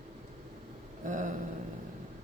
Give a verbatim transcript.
Euh,